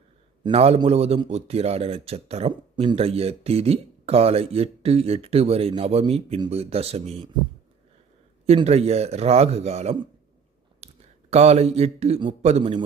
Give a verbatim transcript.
நாள் முழுவதும் உத்திராட நட்சத்திரம். இன்றைய திதி காலை எட்டு எட்டு வரை நவமி, பின்பு தசமி. இன்றைய ராகு காலம் காலை எட்டு முப்பது மணி